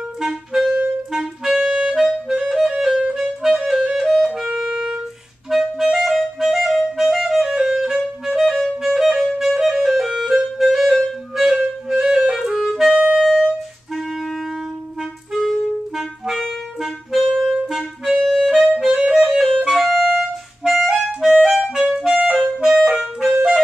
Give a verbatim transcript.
(no speech)